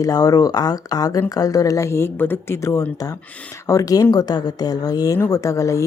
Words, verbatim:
ಇಲ್ಲ ಅವರು ಆಗ ಆಗಿನ ಕಾಲದವರೆಲ್ಲ ಹೇಗೆ ಬದುಕ್ತಿದ್ರು ಅಂತ ಅವ್ರಿಗೇನು ಗೊತ್ತಾಗುತ್ತೆ ಅಲ್ವಾ, ಏನೂ ಗೊತ್ತಾಗಲ್ಲ.